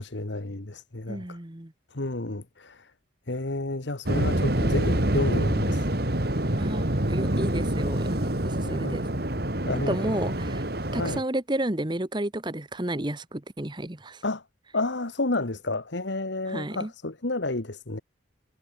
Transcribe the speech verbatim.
もしれないですね。うなんか、ん。うん。えー、じゃあそれはちょっとぜひ読んでみます。あ、よ、いいですよ。おすすめです。あとあの、もう、たくはい。さん売れてるんで、メルカリとかでかなり安く手に入ります。あ、ああ、そうなんですか。えー、あ、はい。それならいいですね。